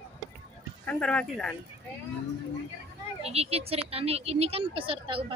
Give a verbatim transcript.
Kan perwakilan. Hmm. Iki ceritanya ini kan peserta